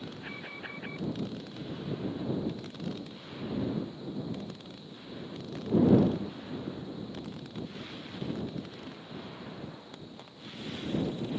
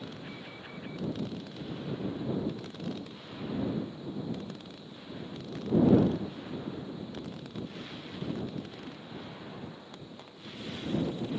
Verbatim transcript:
(no speech)